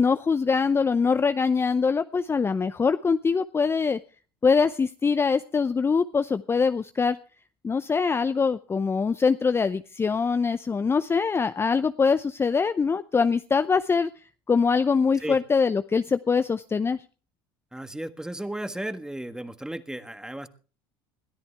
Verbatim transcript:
no juzgándolo, no regañándolo, pues, a la mejor contigo puede puede asistir a estos grupos o puede buscar, no sé, algo como un centro de adicciones o no sé, a algo puede suceder, ¿no? Tu amistad va a ser como algo muy Sí. fuerte de lo que él se puede sostener. Así es, pues eso voy a hacer, eh, demostrarle que ha hay bas